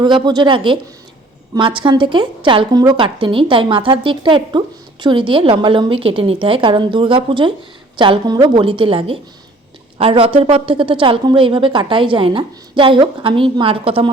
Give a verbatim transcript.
দুর্গাপুজোর আগে মাঝখান থেকে চাল কুমড়ো কাটতে নিই, তাই মাথার দিকটা একটু ছুরি দিয়ে লম্বা লম্বি কেটে নিতে হয়, কারণ দুর্গাপুজোয় চাল কুমড়ো বলিতে লাগে। আর রথের পর থেকে তো চাল কুমড়ো এইভাবে কাটাই যায় না। যাই হোক, আমি মার কথা